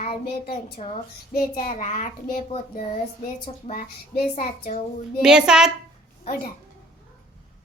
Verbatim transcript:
બે ત્રણ છ, બે ચાર આઠ, બે પાંચ દસ, બે છક બાર, બે સાત ચૌદ, બે સાત અઢાર.